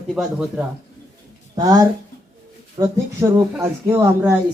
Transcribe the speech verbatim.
প্রতিবাদ হোতরা তার প্রতীক স্বরূপ আজকেও আমরা